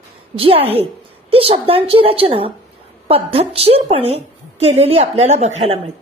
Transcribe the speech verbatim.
जी आहे ती शब्दांची रचना पद्धतशीरपणे केलेली आपल्याला बघायला मिळते.